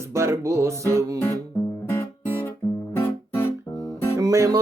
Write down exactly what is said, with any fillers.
с Барбосом.